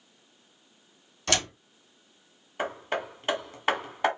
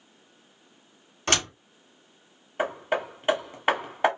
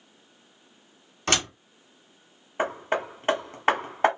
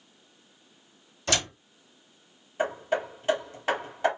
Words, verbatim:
(no speech)